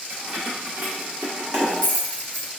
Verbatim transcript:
(no speech)